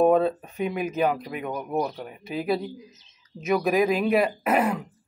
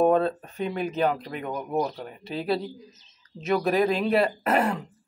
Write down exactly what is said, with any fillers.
और फीमेल की आँख पे गौर करें, ठीक है जी। जो ग्रे रिंग है